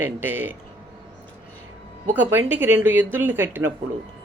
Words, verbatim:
అంటే ఒక బండికి రెండు ఎద్దుల్ని కట్టినప్పుడు